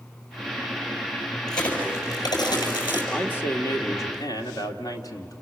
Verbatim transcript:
I'd say made in Japan about nineteen